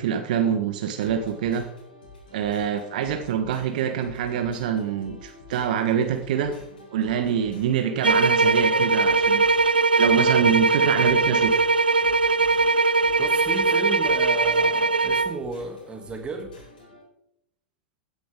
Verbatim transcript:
في الافلام والمسلسلات وكده. آه فعايزك ترجح لي كده كام حاجه مثلا شفتها وعجبتك كده، قولها لي، اديني ريكاب عنها سريع كده عشان لو مثلا فكره عجبتني اشوفها. بص، في فيلم آه، اسمه ذا جيرل.